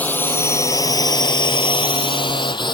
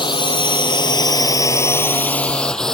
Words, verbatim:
(no speech)